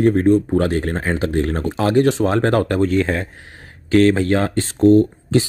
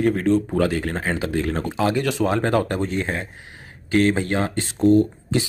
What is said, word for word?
ये वीडियो पूरा देख लेना, एंड तक देख लेना। आगे जो सवाल पैदा होता है वो ये है कि भैया इसको किस